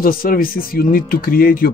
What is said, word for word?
the services you need to create your